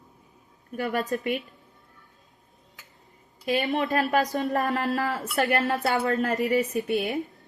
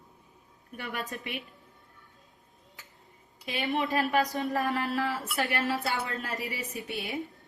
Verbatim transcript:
गव्हाचं पीठ. हे मोठ्यांपासून लहानांना सगळ्यांनाच आवडणारी रेसिपी आहे.